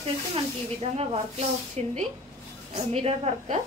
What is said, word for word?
వచ్చేసి మనకి ఈ విధంగా వర్క్లో వచ్చింది, మిర్రర్ వర్క్.